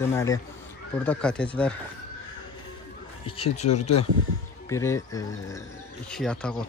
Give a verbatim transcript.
Deməli, burada koteclər iki cürdür. Biri e, iki yataq